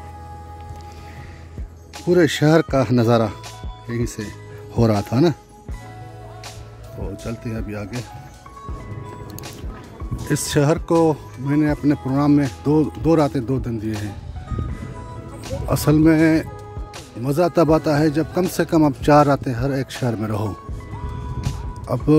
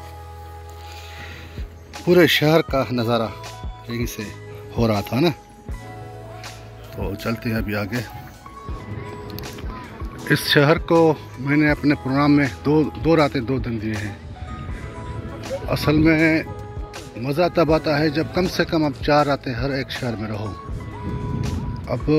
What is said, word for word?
पूरे शहर का नज़ारा यहीं से हो रहा था ना। तो चलते हैं अभी आगे। इस शहर को मैंने अपने प्रोग्राम में दो दो रातें दो दिन दिए हैं। असल में मज़ा तब आता है जब कम से कम आप चार रातें हर एक शहर में रहो। अब